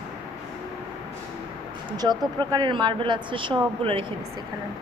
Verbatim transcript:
যত প্রকারের মার্বেল আছে সবগুলো রেখে দিচ্ছি এখানে।